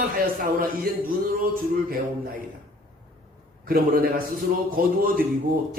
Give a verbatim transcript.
하였사오나 이제 눈으로 주를 배움나이다. 그러므로 내가 스스로 거두어 드리고